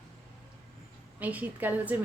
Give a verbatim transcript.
এই শীতকালে হচ্ছে